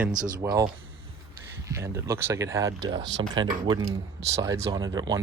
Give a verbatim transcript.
as well, and it looks like it had uh, some kind of wooden sides on it at one